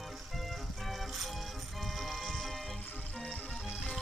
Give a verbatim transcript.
(no speech)